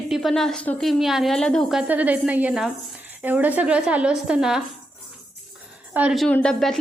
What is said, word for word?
एकटीपणा असतो की मी आर्याला धोका तर देत नाही आहे ना. एवढं सगळं चालू असतं ना, अर्जुन डब्यात